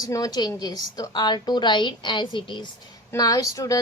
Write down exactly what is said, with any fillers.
no changes, so R two write as it is. Now students